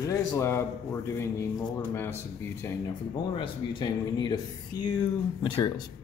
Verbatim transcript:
In today's lab, we're doing the molar mass of butane. Now for the molar mass of butane, we need a few materials.